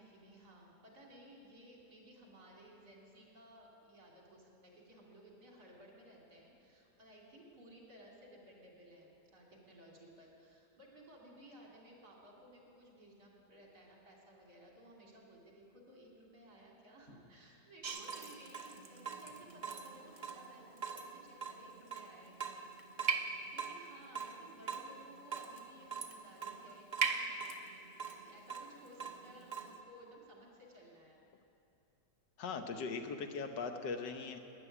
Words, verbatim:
कि हाँ, पता नहीं ये मे बी हमारे जेंसी का ये आदत हो सकता है क्योंकि हम लोग इतने हड़बड़ में रहते हैं और आई थिंक पूरी तरह से डिपेंडेबल है टेक्नोलॉजी पर। बट मेरे को अभी भी याद है मेरे पापा को मेरे को कुछ भेजना रहता है ना पैसा वगैरह तो वो हमेशा बोलते हैं देखो तो एक रुपए आया क्या मेरे को पता नहीं मेरी मेरे को कैसे पता होगा मेरे को सारा बैलेंस में कैसे चेक करें एक रुपए आया है कि नहीं। लेकिन हाँ आई थिंक बड़े लोगों को अभी भी ये समझदारी है कि ऐसा कुछ हो सकता है और उनको एकदम समझ से चलना है। हाँ, तो जो एक रुपए की आप बात कर रही हैं